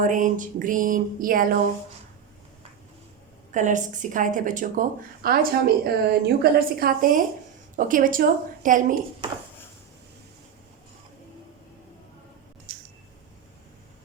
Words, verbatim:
Orange, green, yellow colours सिखाए थे बच्चों को। आज हम न्यू कलर सिखाते हैं। ओके बच्चों, टेल मी